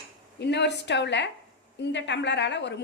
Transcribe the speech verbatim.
இன்னொரு ஸ்டவ்வில் இந்த டம்ளரால் ஒரு